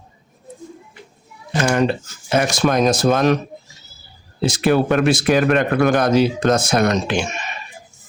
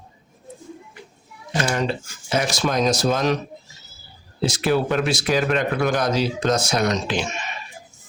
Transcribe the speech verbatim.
And x minus one, इसके ऊपर भी स्क्वायर ब्रैकेट लगा दी, प्लस सेवनटीन।